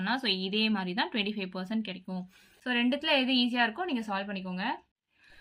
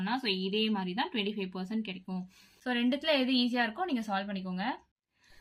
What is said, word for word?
So இதே மாதிரி தான் டுவெண்ட்டி ஃபைவ் பர்சன்ட் கிடைக்கும். ஸோ ரெண்டுத்தில் எது ஈஸியாக இருக்கோ நீங்கள் சால்வ் பண்ணிக்கோங்க.